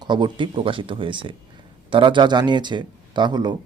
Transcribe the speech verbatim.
খবরটি প্রকাশিত হয়েছে। তারা যা জানিয়েছে তা হলো